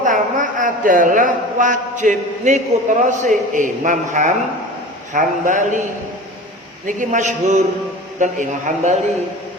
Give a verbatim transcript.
Pertama adalah wajib niku terose Imam Ham Hambali. Niki masyhur dan Imam Hambali.